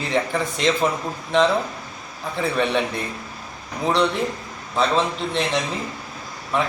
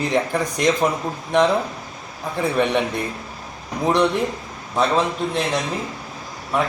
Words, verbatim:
మీరు ఎక్కడ సేఫ్ అనుకుంటున్నారో అక్కడికి వెళ్ళండి. మూడోది, భగవంతుడినే నమ్మి మన